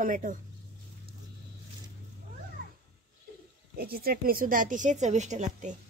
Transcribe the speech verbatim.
Tomato, याची चटणी सुद्धा अतिशय चविष्ट लागते।